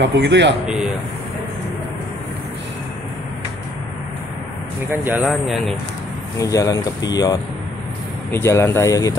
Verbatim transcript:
Gabung itu ya? Iya. Ini kan jalannya nih. Ini jalan ke Pion. Ini jalan raya kita.